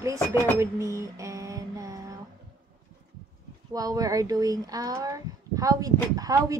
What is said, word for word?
Please bear with me, and uh, while we are doing our how we do, how we